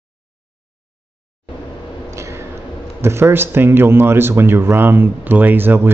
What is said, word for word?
The first thing you'll notice when you run Laser will